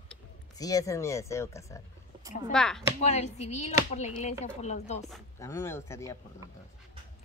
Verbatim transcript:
Sí, ese es mi deseo, casar. Va. ¿Por el civil o por la iglesia o por los dos? A mí me gustaría por los dos.